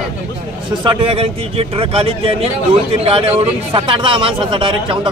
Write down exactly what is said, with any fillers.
सुसाट या गणती जी ट्रक आली त्यांनी दोन तीन गाड्या ओढून सात आठ दहा माणसाचा डायरेक्ट चावून